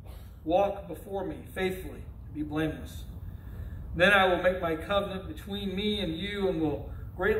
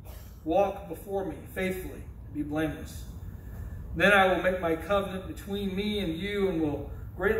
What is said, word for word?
Walk before me faithfully, and be blameless. Then I will make my covenant between me and you, and will greatly